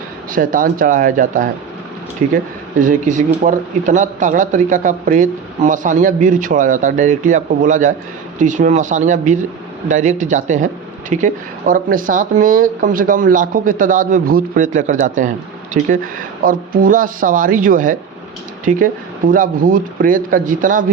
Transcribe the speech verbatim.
शैतान चढ़ाया जाता है, ठीक है। जैसे किसी के ऊपर इतना तगड़ा तरीका का प्रेत मसानिया वीर छोड़ा जाता है, डायरेक्टली आपको बोला जाए तो इसमें मसानिया वीर डायरेक्ट जाते हैं, ठीक है, और अपने साथ में कम से कम लाखों के तादाद में भूत प्रेत लेकर जाते हैं, ठीक है। और पूरा सवारी जो है, ठीक है, पूरा भूत प्रेत का जितना भी